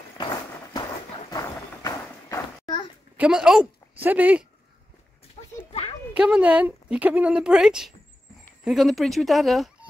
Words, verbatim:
Come on. Oh, Sebby. Come on then. You coming on the bridge? Can you go on the bridge with Dada?